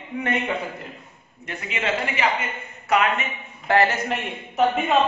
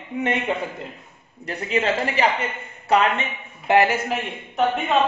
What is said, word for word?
नहीं कर सकते। जैसे कि रहता है ना कि आपके कार्ड में बैलेंस नहीं है, तब भी आप